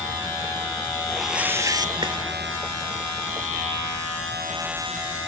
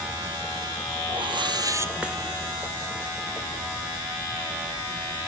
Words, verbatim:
(no speech)